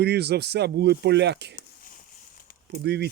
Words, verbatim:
Скоріше за все були поляки. Подивіться.